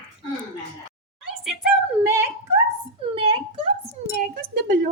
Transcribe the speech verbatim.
Is it some Mekos? Mekos? Mekos the balloon?